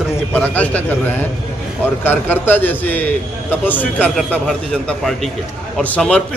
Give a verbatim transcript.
की पराकाष्ठा कर रहे हैं और कार्यकर्ता जैसे तपस्वी कार्यकर्ता भारतीय जनता पार्टी के और समर्पित